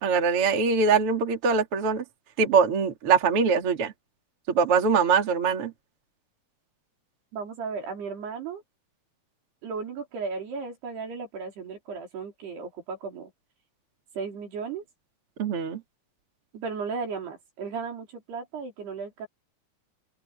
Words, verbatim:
Agarraría y darle un poquito a las personas, tipo mm, la familia suya, su papá, su mamá, su hermana. Vamos a ver, a mi hermano, lo único que le haría es pagarle la operación del corazón que ocupa como seis millones, Ujú. pero no le daría más. Él gana mucho plata y que no le alcanza